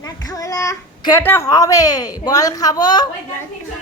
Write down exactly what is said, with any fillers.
না খাবো না। খেতে হবে, বল খাবো।